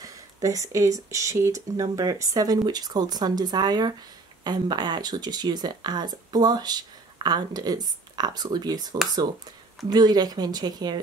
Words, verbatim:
This is shade number seven, which is called Sun Desire, um, but I actually just use it as blush and it's absolutely beautiful, so really recommend checking out